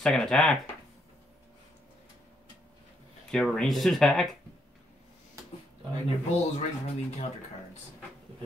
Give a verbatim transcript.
Second attack. Do you have a ranged attack? And your bowl is right in front of the encounter cards.